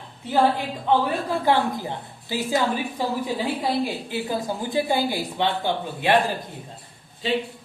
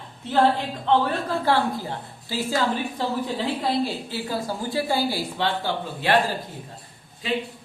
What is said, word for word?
तो यह एक अवयव का काम किया, तो इसे अमृत समुच्चय नहीं कहेंगे, एकल समुच्चय कहेंगे। इस बात को आप लोग याद रखिएगा, ठीक।